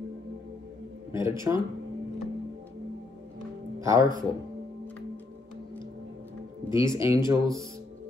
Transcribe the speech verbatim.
Metatron? Powerful. These angels